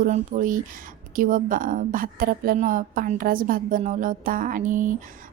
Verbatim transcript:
पुरणपोळी किंवा बा भात तर आपला न पांढराच भात बनवला होता आणि